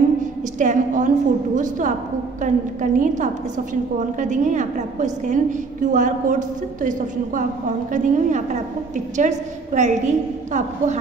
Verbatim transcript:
Stamp on photos, तो आपको करनी है तो आप इस ऑप्शन को ऑन कर देंगे। यहाँ पर आपको स्कैन क्यू आर कोड्स, तो इस ऑप्शन को आप ऑन कर देंगे। यहाँ पर आपको पिक्चर्स क्वालिटी, तो आपको